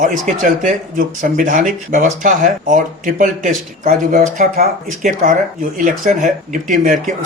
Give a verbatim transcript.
और इसके चलते जो संवैधानिक व्यवस्था है और ट्रिपल टेस्ट का जो व्यवस्था था, इसके कारण जो इलेक्शन है डिप्टी मेयर के